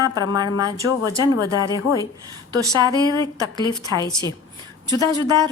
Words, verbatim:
આ પ્રમાણમાં જો વજન વધારે હોય તો શારીરિક તકલીફ થાય છે. જુદા જુદા